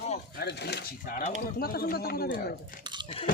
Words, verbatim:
আরে দিচ্ছি তারাও তোমার তো সুন্দর তো কথা বলছো